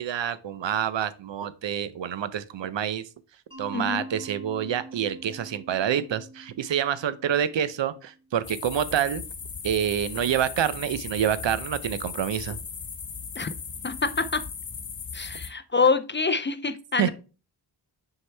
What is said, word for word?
con habas, mote, bueno, el mote es como el maíz, tomate, Ujú. cebolla y el queso así en cuadraditos. Y se llama soltero de queso porque como tal eh, no lleva carne y si no lleva carne no tiene compromiso. Ok.